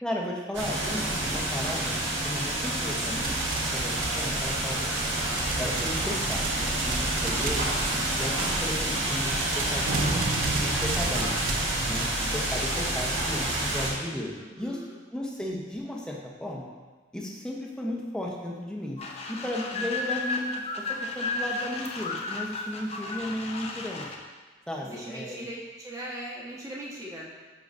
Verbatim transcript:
Cara, eu vou te falar, tem uma parada que é muito interessante sobre a questão, ela fala, cara, foi interessado, né? Pedreiro, e aqui foi um pecadinho, um pecadão, né? Um pecado e pecado que os olhos de Deus. E eu não sei, de uma certa forma, isso sempre foi muito forte dentro de mim. E para mim, eu levo essa questão do lado da mentira, que não existe mentira nem mentirão, sabe? Existe mentira, mentira é mentira, mentira.